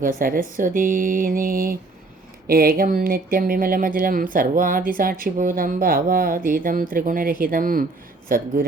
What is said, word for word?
സരസ്വതീനി ഏകം നിത്യം വിമലമജലം സർവാദിസാക്ഷിഭൂതം ഭാവാതീതം ത്രിഗുണരഹിതം സദ്ഗുരു